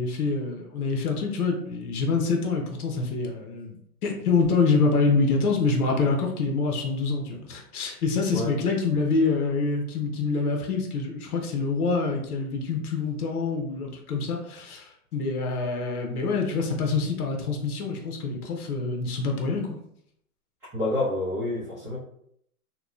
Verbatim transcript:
fait, heu, on avait fait un truc, tu vois? J'ai vingt-sept ans et pourtant ça fait, heu, très longtemps que j'ai pas parlé de Louis quatorze, mais je me rappelle encore qu'il est mort à soixante-douze ans, tu vois? Et ça, c'est ce Ouais. mec-là qui me l'avait, heu, qui m qui me l'avait appris parce que je je crois que c'est le roi, heu, qui a vécu le plus longtemps ou un truc comme ça. Mais heu, mais ouais, tu vois, ça passe aussi par la transmission et je pense que les profs, heu, n'y sont pas pour rien, quoi. Bah grave, heu, oui, oui, forcément.